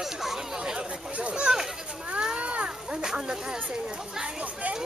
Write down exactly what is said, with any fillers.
なんであんな大変やってるの？